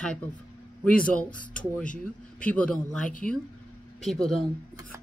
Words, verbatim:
type of results towards you. People don't like you. People don't